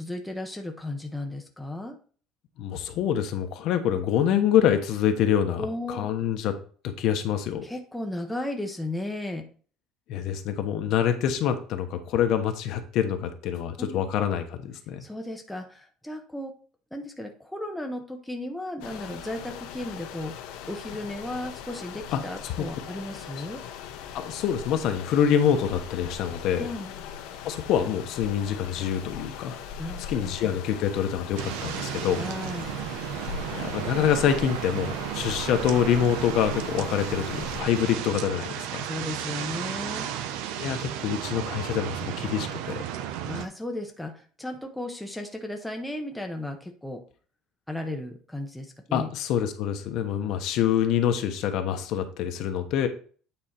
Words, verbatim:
続いてらっしゃる感じなんですか？もうそうですね、もうかれこれごねんぐらい続いてるようおなお、感じだった気がしますよ。結構長いですね。いやですね、なんかもう慣れてしまったのか、これが間違ってるのかっていうのはちょっとわからない感じですね。そうですか。じゃあ、こう、なんですかね、コロナの時には、なんだろう、在宅勤務でこう、お昼寝は少しできあ、たとはあそうります？あ、そうです。まさにフルリモートだったりしたので、うん。ま、そこはもう睡眠時間自由というか、うん、好きに自由な休憩取れたので良かったんですけど、はい。ま、なかなか最近ってもう出社とリモートが結構分かれてるというか、ハイブリッド型じゃないですか。そうですよね。いや、結構うちの会社でもすごい厳しくて、ああ、そうですか。ちゃんとこう出社してくださいねみたいのが結構あられる感じですかあ、ね？そうですそうです。でも、ま、週にの出社がマストだったりするので、